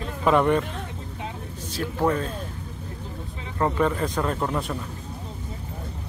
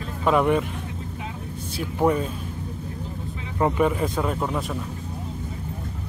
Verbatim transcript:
para ver si puede romper ese récord nacional.